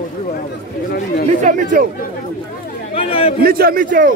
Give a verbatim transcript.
Mitchell, Mitchell. Mitchell, Mitchell.